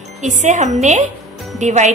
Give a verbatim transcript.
इसे हमने डिवाइड